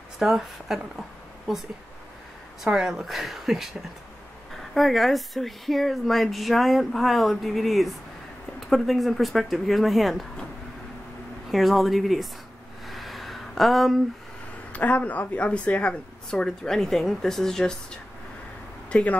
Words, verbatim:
stuff. I don't know. We'll see. Sorry I look like shit. Alright guys, so here's my giant pile of D V Ds. To put things in perspective, here's my hand. Here's all the D V Ds. Um, I haven't, ob obviously I haven't sorted through anything. This is just taken off